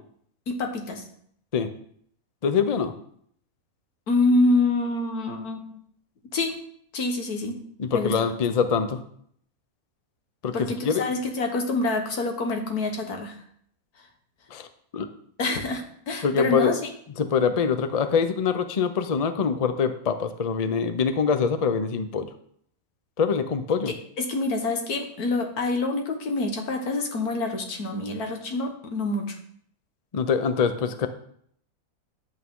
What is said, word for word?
y papitas. Sí. ¿Te sirve o no? Mm, sí, sí, sí, sí, sí. ¿Y Me por qué gusta. la piensa tanto? Porque si Porque tú quiere. sabes que estoy acostumbrada a solo comer comida chatarra. Porque Pero no, podría- sí. se podría pedir otra cosa. Acá dice que un arroz chino personal con un cuarto de papas, pero viene, viene con gaseosa, pero viene sin pollo. Pero viene con pollo. Que- Es que mira, ¿sabes qué? Lo, ahí lo único que me echa para atrás es como el arroz chino. A mí el arroz chino no mucho. No te, entonces, pues,